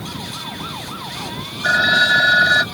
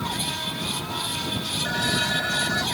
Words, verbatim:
(no speech)